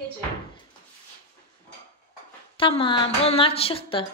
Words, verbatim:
Tamam, onlar çıxdı.